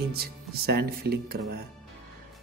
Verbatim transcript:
Inch sand filling करवाया।